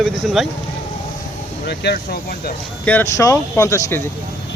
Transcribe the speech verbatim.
দিচ্ছেন ভাই? ক্যারেট সহ পঞ্চাশ ক্যারেট সহ পঞ্চাশ কেজি।